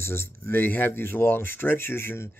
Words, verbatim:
They have these long stretches, and